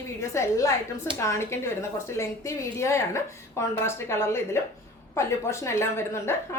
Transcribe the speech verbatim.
Videos എല്ലാ ഐറ്റംസും കാണിക്കേണ്ടി വരുന്ന കുറച്ച് ലെങ്തി വീഡിയോയാണ്. കോൺട്രാസ്റ്റ് കളറിൽ ഇതിലും പല്ലു പോർഷൻ എല്ലാം വരുന്നുണ്ട്. ആ